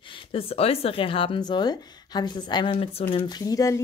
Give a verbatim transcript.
das Äußere haben soll, habe ich das einmal mit so einem Fliederli